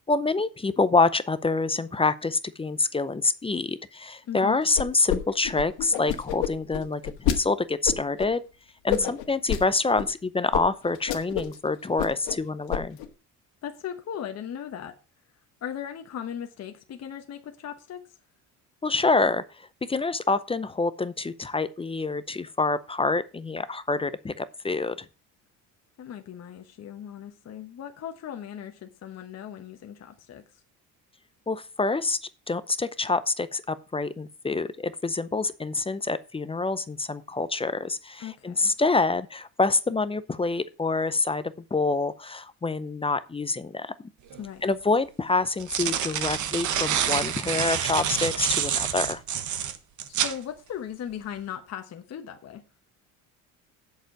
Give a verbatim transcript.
Well, many people watch others and practice to gain skill and speed. There Hmm. are some simple tricks like holding them like a pencil to get started, and some fancy restaurants even offer training for tourists who want to learn. That's so cool. I didn't know that. Are there any common mistakes beginners make with chopsticks? Well, sure, beginners often hold them too tightly or too far apart, making it harder to pick up food. That might be my issue, honestly. What cultural manners should someone know when using chopsticks? Well, first, don't stick chopsticks upright in food. It resembles incense at funerals in some cultures. Okay. Instead, rest them on your plate or side of a bowl when not using them. And Right. avoid passing food directly from one pair of chopsticks to another. So, what's the reason behind not passing food that way?